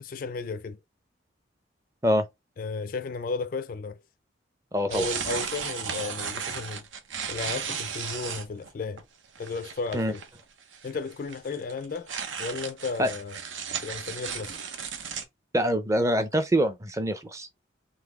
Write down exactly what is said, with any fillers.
السوشيال ميديا كده. اه. آه، شايف ان الموضوع ده كويس ولا وحش؟ اه او طبعا. ال- او سيبك من ال- من السوشيال ميديا، الاعلانات في التلفزيون وفي الافلام، انت دلوقتي بتتفرج على امم. فيلم، انت بتكون محتاج الاعلان ده ولا انت بتبقى مستنيه يخلص؟ لا انا أنا عن نفسي بقى مستني يخلص.